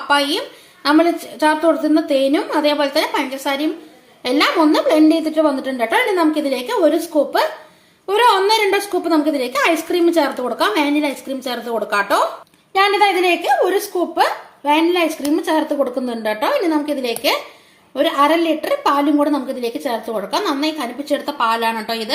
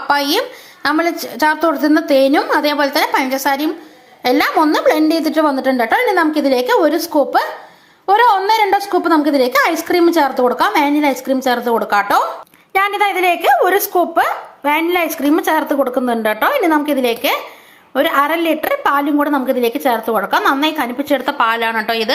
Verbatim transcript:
പപ്പായയും നമ്മൾ ചേർത്ത് കൊടുക്കുന്ന തേനും അതേപോലെ തന്നെ പഞ്ചസാരയും എല്ലാം ഒന്ന് ബ്ലെൻഡ് ചെയ്തിട്ട് വന്നിട്ടുണ്ട് കേട്ടോ. ഇനി നമുക്കിതിലേക്ക് ഒരു സ്കൂപ്പ് ഒരു ഒന്നോ രണ്ടോ സ്കൂപ്പ് നമുക്കിതിലേക്ക് ഐസ്ക്രീം ചേർത്ത് കൊടുക്കാം. വാനില ഐസ്ക്രീം ചേർത്ത് കൊടുക്കാം കേട്ടോ. ഞാനിതാ ഇതിലേക്ക് ഒരു സ്കൂപ്പ് വാനില ഐസ്ക്രീം ചേർത്ത് കൊടുക്കുന്നുണ്ട് കേട്ടോ. ഇനി നമുക്കിതിലേക്ക് ഒരു അര ലിറ്റർ പാലും കൂടെ നമുക്കിതിലേക്ക് ചേർത്ത് കൊടുക്കാം. നന്നായി കനിപ്പിച്ചെടുത്ത പാലാണ് കേട്ടോ ഇത്.